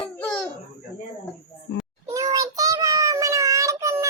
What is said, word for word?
నువ్వు వచ్చే బావ మనం ఆడుకుందాం.